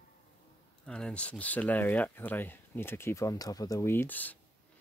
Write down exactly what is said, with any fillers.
And then some celeriac that I need to keep on top of the weeds.